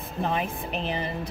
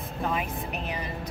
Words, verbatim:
nice and